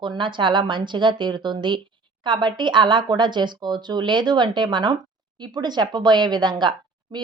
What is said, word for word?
చేసుకున్నా చాలా మంచిగా తీరుతుంది. కాబట్టి అలా కూడా చేసుకోవచ్చు. లేదు అంటే మనం ఇప్పుడు చెప్పబోయే విధంగా మీ